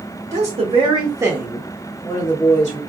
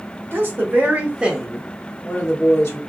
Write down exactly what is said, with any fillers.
That's the very thing one of the boys repeated.